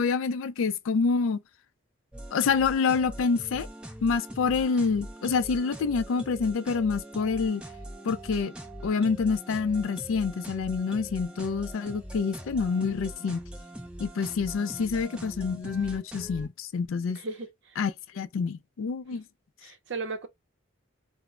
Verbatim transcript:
obviamente porque es como, o sea, lo, lo, lo pensé más por el, o sea, sí lo tenía como presente, pero más por el, porque obviamente no es tan reciente, o sea, la de mil novecientos, algo que dijiste, no, muy reciente. Y pues sí, eso sí se ve que pasó en los mil ochocientos, entonces ahí sí la atiné. Uy, Solo me acuerdo